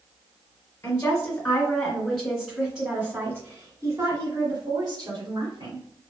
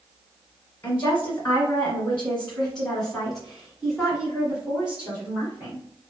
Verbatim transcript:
And just as Ivra and the witches drifted out of sight, he thought he heard the Forest Children laughing.